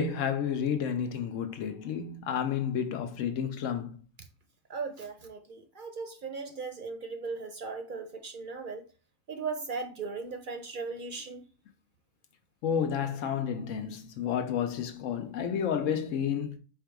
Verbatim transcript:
Have you read anything good lately? I'm in bit of reading slump. Oh, definitely. I just finished this incredible historical fiction novel. It was set during the French Revolution. Oh, that sound intense. What was this called? Have you always been?